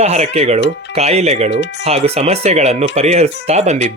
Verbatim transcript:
ಹರಕೆಗಳು, ಕಾಯಿಲೆಗಳು ಹಾಗೂ ಸಮಸ್ಯೆಗಳನ್ನು ಪರಿಹರಿಸುತ್ತಾ ಬಂದಿದ್ದಾರೆ.